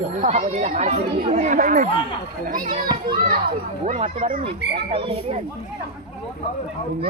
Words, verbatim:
মারতে পারুনি